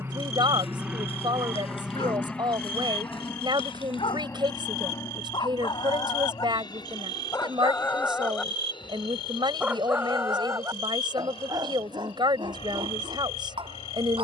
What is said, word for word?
Three dogs, who had followed at his heels all the way, now became three cakes again, which Peter put into his bag with the knife that Martin consoled, and with the money the old man was able to buy some of the fields and gardens round his house, and in